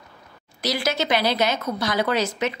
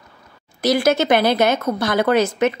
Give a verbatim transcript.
তেলটাকে প্যানের গায়ে খুব ভালো করে স্প্রেড